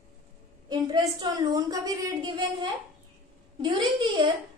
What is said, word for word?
Interest on loan का भी rate given है। During the year